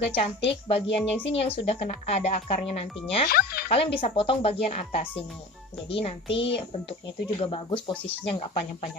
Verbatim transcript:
juga cantik. Bagian yang sini yang sudah kena ada akarnya nantinya, kalian bisa potong bagian atas sini. Jadi nanti bentuknya itu juga bagus, posisinya nggak panjang-panjang.